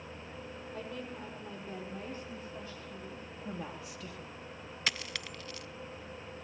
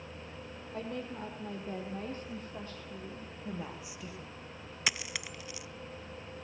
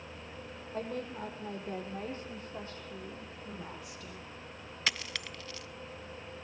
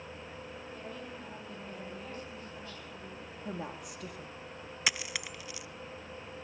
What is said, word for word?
I make up my bed nice and freshly, her mouth stiff.